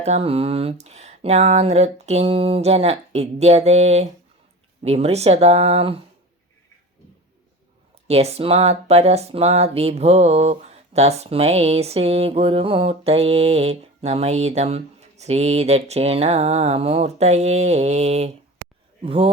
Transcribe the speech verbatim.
നാനൃത്കിഞ്ചന വിദ്യതേ വിമൃശതാം യസ്മാത് പരസ്മാത് വിഭോ തസ്മൈ ശ്രീഗുരുമൂർത്തയേ നമ ഇദം ശ്രീദക്ഷിണാമൂർത്തയേ. ഭൂ